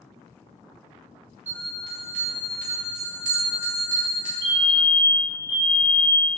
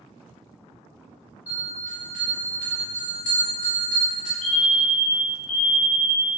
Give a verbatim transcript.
(no speech)